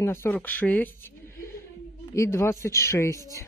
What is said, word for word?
на сорок шесть и двадцать шесть.